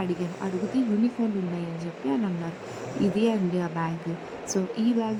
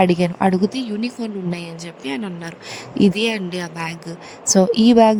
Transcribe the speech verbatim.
అడిగాను. అడిగితే యూనికార్న్ ఉన్నాయని చెప్పి అని అన్నారు. ఇదే అండి ఆ బ్యాగ్. సో ఈ బ్యాగ్